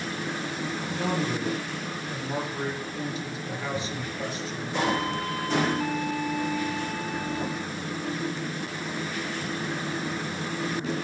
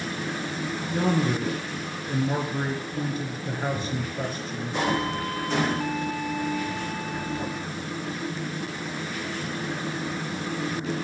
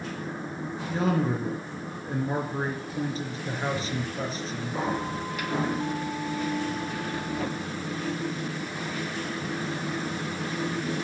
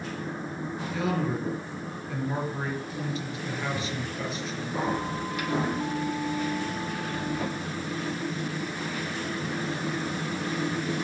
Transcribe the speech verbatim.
Yonder, and Marguerite pointed to the house in question.